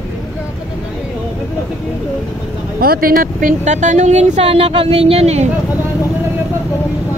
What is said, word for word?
Oh, tinat tatanungin sana kami niyan eh.